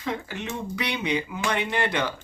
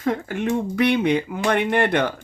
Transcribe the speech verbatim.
любимый маринада